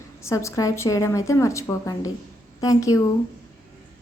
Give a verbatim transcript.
Subscribe చేయడం అయితే మర్చిపోకండి. Thank you.